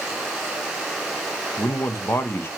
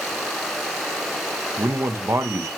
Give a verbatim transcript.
When one's body is